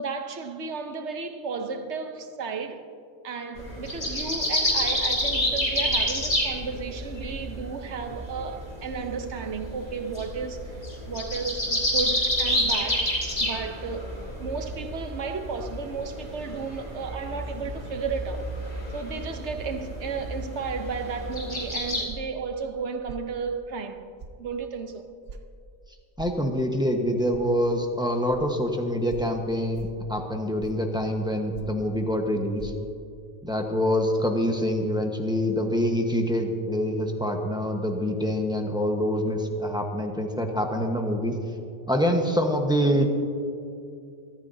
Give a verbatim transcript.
that should be on the very positive side. And because you and i i think because we are having this conversation, we do have a, an understanding, okay, what is what is good and bad. But uh, most people, might be possible, most people do n- uh, are not able to figure it out, so they just get in, uh, inspired by that movie and they also go and commit a crime. Don't you think so? I completely agree. There was a lot of social media campaign happened during the time when the movie got released. That was Kabir Singh. Eventually, the way he treated uh, his partner, the beating, and all those mishappening things that happened in the movie. Again, some of the